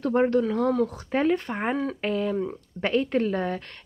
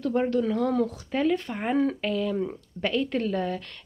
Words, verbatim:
برضو ان هو مختلف عن بقية